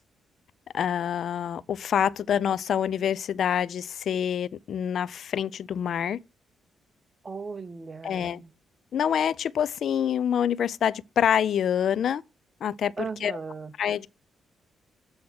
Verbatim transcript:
Hã, o fato da nossa universidade ser na frente do mar. É. Olha. Não é, tipo assim, uma universidade praiana, até porque é uma Aham. praia de